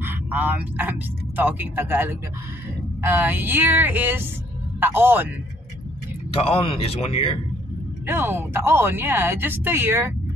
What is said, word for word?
Um, I'm talking Tagalog now. Uh, year is taon. Taon is one year? No, taon, yeah, just a year.